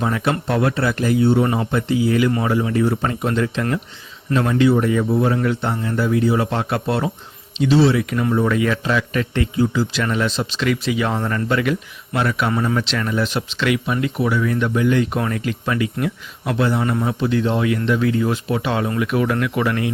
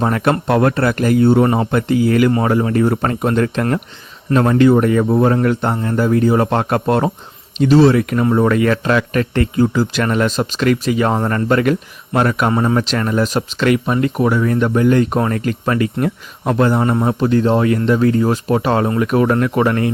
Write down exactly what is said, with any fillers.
வணக்கம். Power ட்ராக்கில் euro நாற்பத்தி ஏழு மாடல் வண்டி விற்பனைக்கு வந்திருக்காங்க. இந்த வண்டியோடைய விவரங்கள் தாங்க இந்த வீடியோவில் பார்க்க போகிறோம். இதுவரைக்கும் நம்மளுடைய டிராக்டர் டெக் யூடியூப் சேனலை சப்ஸ்கிரைப் செய்யாத நண்பர்கள் மறக்காமல் நம்ம சேனலை சப்ஸ்கிரைப் பண்ணி கூடவே இந்த பெல் ஐக்கானை கிளிக் பண்ணிக்கங்க. அப்போ தான் நம்ம புதிதாக எந்த வீடியோஸ் போட்டாலும் உங்களுக்கு உடனுக்குடனே